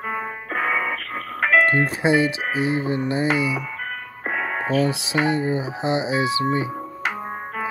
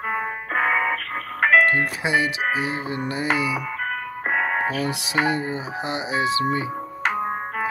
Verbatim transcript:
You can't even name one single hot as me.